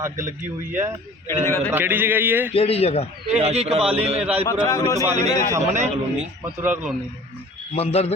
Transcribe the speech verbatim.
ਅੱਗ ਲੱਗੀ ਹੋਈ ਹੈ। ਕਿਹੜੀ ਜਗ੍ਹਾ ਇਹ ਕਿਹੜੀ ਜਗ੍ਹਾ ਇਹ ਹੈਗੀ ਕਬਾਲੀ ਨੇ ਰਾਜਪੁਰਾ ਕਬਾਲੀ ਦੇ ਸਾਹਮਣੇ ਮਥੁਰਾ ਕਲੋਨੀ ਮੰਦਿਰ